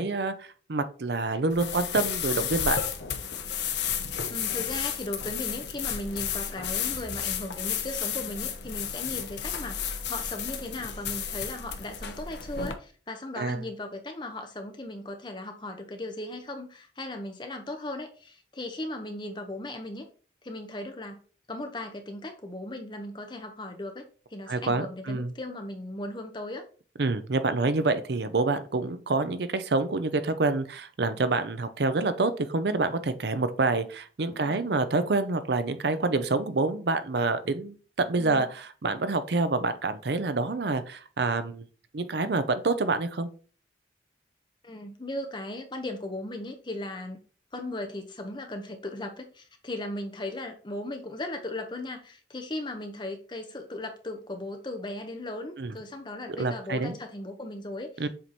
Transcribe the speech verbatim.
a, mặt là luôn luôn quan tâm rồi động viên bạn? Ừm, thực ra ấy thì đối với mình ấy, khi mà mình nhìn vào cái người mà ảnh hưởng đến mục tiêu sống của mình ấy, thì mình sẽ nhìn cái cách mà họ sống như thế nào và mình thấy là họ đã sống tốt hay chưa ấy. Và xong đó là À, nhìn vào cái cách mà họ sống thì mình có thể là học hỏi được cái điều gì hay không, hay là mình sẽ làm tốt hơn ấy. Thì khi mà mình nhìn vào bố mẹ mình ấy, thì mình thấy được là có một vài cái tính cách của bố mình là mình có thể học hỏi được ấy, thì nó hay sẽ ảnh quá. hưởng đến cái mục Ừm, tiêu mà mình muốn hướng tới á. ừm, nghe bạn nói như vậy thì, à, bố bạn cũng có những cái cách sống cũng như cái thói quen làm cho bạn học theo rất là tốt, thì không biết là bạn có thể kể một vài những cái mà thói quen hoặc là những cái quan điểm sống của bố bạn mà đến tận bây Ừm. giờ bạn vẫn học theo và bạn cảm thấy là đó là, à, những cái mà vẫn tốt cho bạn hay không? Ừm, như cái quan điểm của bố mình ấy, thì là con người thì sống là cần phải tự lập ấy, thì là mình thấy là bố mình cũng rất là tự lập luôn nha. Thì khi mà mình thấy cái sự tự lập từ của bố từ bé đến lớn, Ừm, rồi xong đó là tự bây lập giờ hay bố đã đấy. trở thành bố của mình rồi ấy, Ừm.